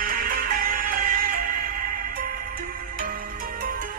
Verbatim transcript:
(no speech)